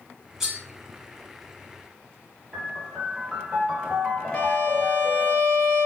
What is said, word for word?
(no speech)